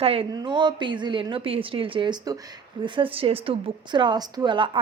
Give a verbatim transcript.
ఎన్నో పీజీలు ఎన్నో పిహెచ్డీలు చేస్తూ రీసెర్చ్ చేస్తూ బుక్స్ రాస్తూ అలా